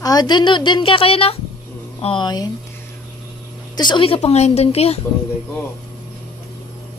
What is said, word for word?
Ah, dun, dun, dun ka kayo na? Hmm. Oh, yan. Tapos uwi ka pa ngayon dun, kuya? Sa barangay ko.